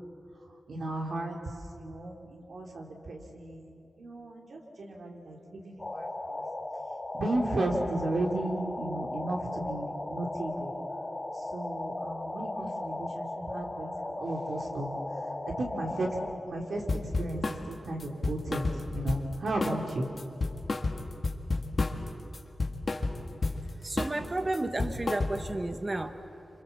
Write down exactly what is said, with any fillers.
in our hearts, you know, in us as a person, you know, and just generally like living far because being first is already, you know, enough to be notable. So um, when it comes to relationship, heartbreaks and all of those stuff, I think my first my first experience is still kind of potent, you know. How about you? So my problem with answering that question is now